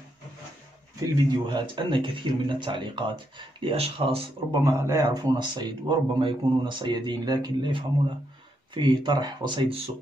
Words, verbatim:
في الفيديوهات أن كثير من التعليقات لأشخاص ربما لا يعرفون الصيد وربما يكونون صيادين لكن لا يفهمون في طرح وصيد السقوط.